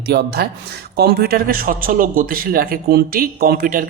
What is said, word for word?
দ্বিতীয় অধ্যায় কম্পিউটারকে সচ্ছল ও গতিশীল রাখে কোনটি? কম্পিউটারকে